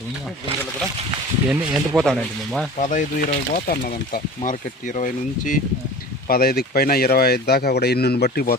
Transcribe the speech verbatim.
గింజలు కూడా ఎన్ని ఎంత పోతా ఉన్నాయండి అమ్మా? పదహైదు ఇరవై పోతా ఉన్నదంతా మార్కెట్. ఇరవై నుంచి పదహైదుకి పైన ఇరవై ఐదు దాకా కూడా ఇన్నుని బట్టి పోతా.